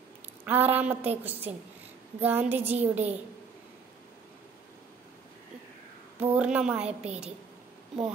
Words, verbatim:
ആറാമത്തെ ക്വസ്റ്റ്യൻ, ഗാന്ധിജിയുടെ പൂർണ്ണമായ പേര്?